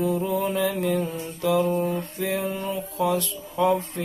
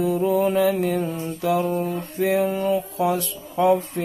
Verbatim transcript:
ينظرون من طرف خفي